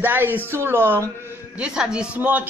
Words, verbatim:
That is too long. These are the small